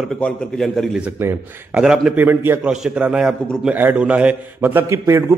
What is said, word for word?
पे कॉल करके जानकारी ले सकते हैं। अगर आपने पेमेंट किया, क्रॉस चेक कराना है, आपको ग्रुप में ऐड होना है, मतलब कि पेड ग्रुप